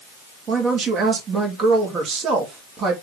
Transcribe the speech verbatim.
Why don't you ask my girl herself?" piped